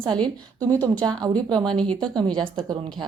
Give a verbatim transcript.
चालेल. तुम्ही तुमच्या आवडीप्रमाणे इथं कमी जास्त करून घ्या.